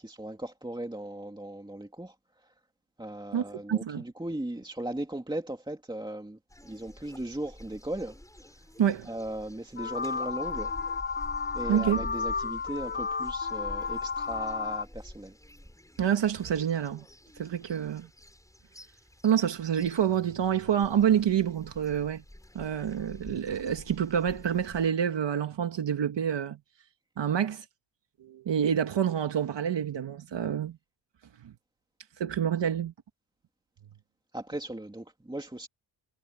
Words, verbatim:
qui sont incorporés dans, dans- dans les cours. Ah, c'est Euh, bien Donc ça. ils- du coup, ils- sur l'année complète, en fait, euh, ils ont plus de jours d'école, Ouais, euh, mais c'est des journées moins longues et ok. avec des activités un peu plus euh, extra personnelles. Ouais, ça, je trouve ça génial, hein. C'est vrai que. Ah non, ça, je trouve ça. Il faut avoir du temps, il faut un, un bon équilibre entre, euh, ouais, euh, le- ce qui peut permettre, permettre à l'élève, à l'enfant de se développer euh, un max et, et d'apprendre en tout en parallèle, évidemment. Ça, euh, c'est primordial. Après, sur le, donc, moi, je fais aussi